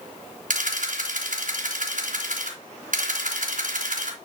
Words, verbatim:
(no speech)